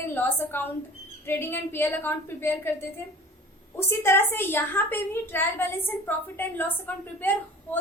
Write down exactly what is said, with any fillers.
loss account, trading and PL account prepare करते थे, उसी तरह से यहाँ पे भी trial balance and profit and loss account prepare हो